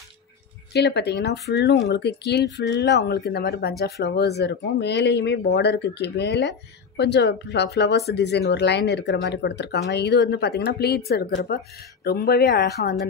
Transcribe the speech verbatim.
கீழே பார்த்தீங்கன்னா ஃபுல்லும் உங்களுக்கு கீழ் ஃபுல்லாக உங்களுக்கு இந்த மாதிரி பஞ்ச் ஆஃப் ஃப்ளவர்ஸ் இருக்கும். மேலேயுமே பார்டருக்கு கீ மேலே கொஞ்சம் ஃப்ளவர்ஸ் டிசைன் ஒரு லைன் இருக்கிற மாதிரி கொடுத்துருக்காங்க. இது வந்து பார்த்திங்கன்னா ப்ளீட்ஸ் எடுக்கிறப்ப ரொம்பவே அழகாக வந்து